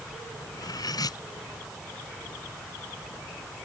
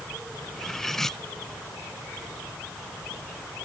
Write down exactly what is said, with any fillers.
(no speech)